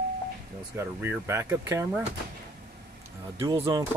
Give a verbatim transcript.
It's got a rear backup camera, uh, dual zone